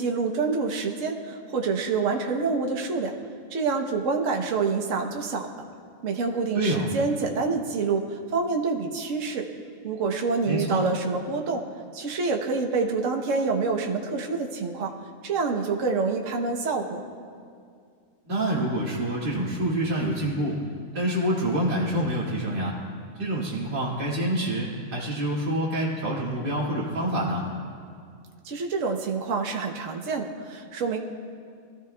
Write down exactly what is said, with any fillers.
记录专注时间或者是完成任务的数量，这样主观感受影响就小了。每天固定时间，简单的记录，方便对比趋势。如果说你遇到了什么波动，其实也可以备注当天有没有什么特殊的情况，这样你就更容易判断效果。那如果说这种数据上有进步，但是我主观感受没有提升呀，这种情况该坚持，还是就是说该调整目标或者方法呢？其实这种情况是很常见的，说明